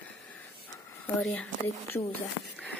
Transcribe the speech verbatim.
और यहाँ पर एक चूजा।